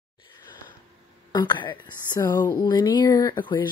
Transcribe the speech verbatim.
Okay, so linear equations